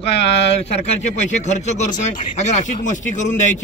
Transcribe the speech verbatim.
सरकारचे पैसे खर्च करतोय, अगर अशीच मस्ती करून द्यायची